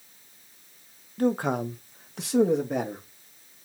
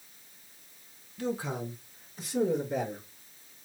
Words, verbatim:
Do come, the sooner the better.